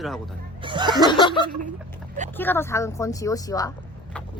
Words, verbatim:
하고 다녀. 키가 더 작은 권지호 씨와